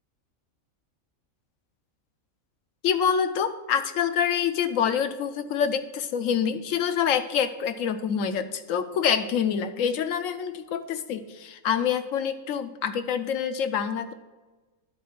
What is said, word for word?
কি বলতো, আজকালকার এই যে বলিউড মুভিগুলো দেখতেছো হিন্দি, সেগুলো সব একই এক একই রকম হয়ে যাচ্ছে, তো খুব একঘেয়েমি লাগে। এই জন্য আমি এখন কি করতেছি, আমি এখন একটু আগেকার দিনের যে বাংলা